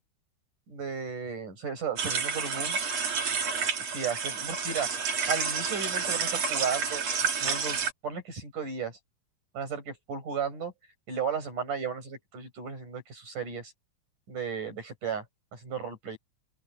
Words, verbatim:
de se- se- saliendo por un boom, si hacen, porque mira, al inicio obviamente van a estar jugando, unos- ponle que cinco días, van a estar que full jugando, y luego a la semana ya van a ser de que todos los youtubers haciendo de que sus series de, de G T A, haciendo roleplay.